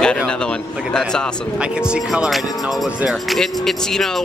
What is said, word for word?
got another one. Look at That's that. awesome. I can see color. I didn't know it was there. It, it's, you know,